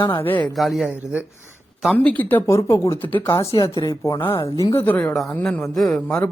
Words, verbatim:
தானாவே காலியாயிருது. தம்பிக்கிட்ட பொறுப்பை கொடுத்துட்டு காசி யாத்திரை போன லிங்கதுரையோட அண்ணன் வந்து மறு